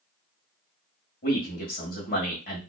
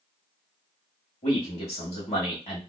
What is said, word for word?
Well, you can give sums of money and